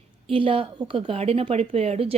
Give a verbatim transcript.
ఇలా ఒక గాడిన పడిపోయాడు.